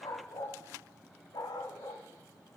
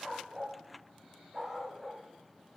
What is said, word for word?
(no speech)